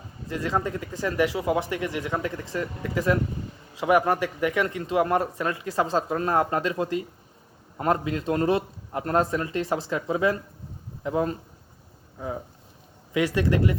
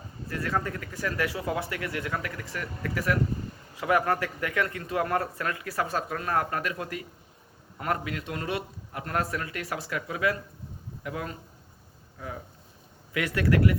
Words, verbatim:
যে যেখান থেকে দেখতেছেন, দেশ ও প্রবাস থেকে যে যেখান থেকে দেখতেছেন সবাই আপনারা দেখেন, কিন্তু আমার চ্যানেলটি সাবস্ক্রাইব করেন না। আপনাদের প্রতি আমার বিনীত অনুরোধ, আপনারা চ্যানেলটি সাবস্ক্রাইব করবেন এবং পেজ থেকে দেখলে